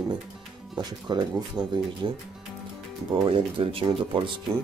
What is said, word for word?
naszych kolegów na wyjeździe, bo jak dolecimy do Polski,